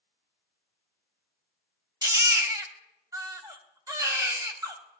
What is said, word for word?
(no speech)